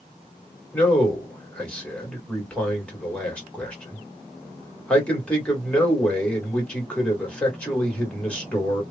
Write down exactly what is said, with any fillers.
"No," I said, replying to the last question. "I can think of no way in which he could have effectually hidden a store